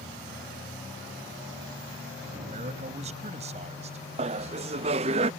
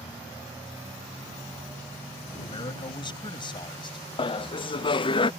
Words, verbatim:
America was criticized. This is a little bit of